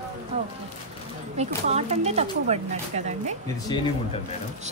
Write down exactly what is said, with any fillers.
Okay, మీకు cotton తక్కువ పడినట్టు కదండి. ఇది షైనింగ్ ఉంటుంది మేడం.